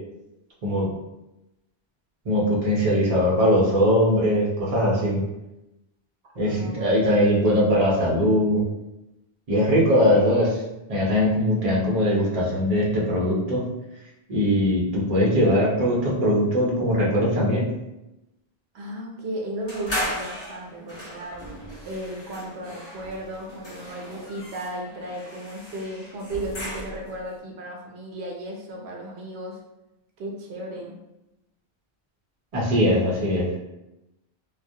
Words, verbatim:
como, como potencializador para los hombres, cosas así. Es ahí también bueno para la salud. Y es rico, la verdad. Es, allá también como, te dan como degustación de este producto. Y tú puedes llevar productos, productos como recuerdos también. Ah, ok, eso me gusta a mí bastante, cocinar eh, cuanto a recuerdos, cuando uno va de visita y traer como ese, como te digo, ese pequeño recuerdo aquí para la familia y eso, para los amigos. Qué chévere. Así es, así es.